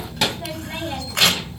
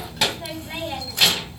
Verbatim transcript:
Then play it.